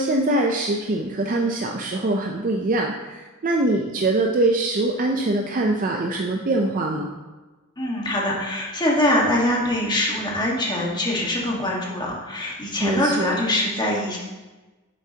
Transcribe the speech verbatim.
现在的食品和他们小时候很不一样，那你觉得对食物安全的看法有什么变化吗？嗯，好的。现在啊，大家对食物的安全确实是更关注了。以前呢，主要没错。就是在意